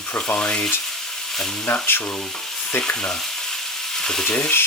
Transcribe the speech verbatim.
provide a natural thickener for the dish.